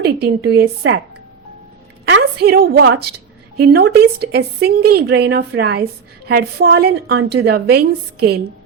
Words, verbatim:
it into a sack. As Hiro watched, he noticed a single grain of rice had fallen onto the weighing scale.